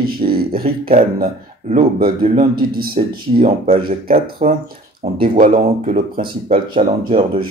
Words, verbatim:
ricane l'aube du lundi dix-sept juillet en page quatre, en dévoilant que le principal challenger de